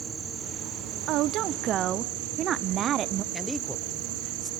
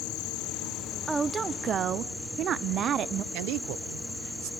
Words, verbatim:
Oh, don't go. You're not mad at no- And equally.